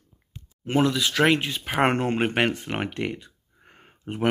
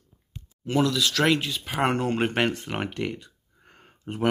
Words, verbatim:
One of the strangest paranormal events that I did was when